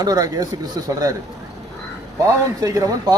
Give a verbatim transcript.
ஆண்டவராகிய இயேசு கிறிஸ்து சொல்றாரு, பாவம் செய்கிறவன்